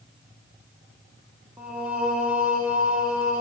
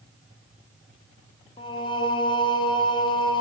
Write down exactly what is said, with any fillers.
(no speech)